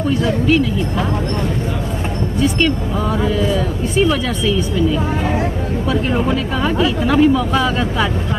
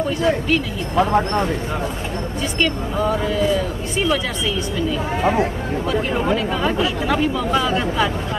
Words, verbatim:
कोई ज़रूरी नहीं था, जिसके और इसी वजह से इसमें नहीं ऊपर के लोगों ने कहा कि इतना भी मौका अगर